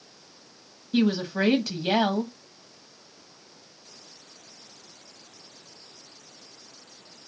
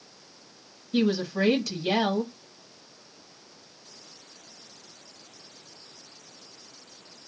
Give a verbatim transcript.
He was afraid to yell.